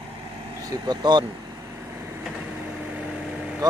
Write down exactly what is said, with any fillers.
สิบกว่าต้น